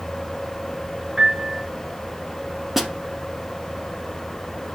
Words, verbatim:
(no speech)